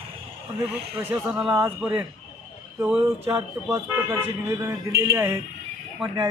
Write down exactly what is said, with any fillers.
आम्ही प्रशासनाला आजपर्यंत जवळ चार ते पाच प्रकारची निवेदने दिलेली आहेत. मान्य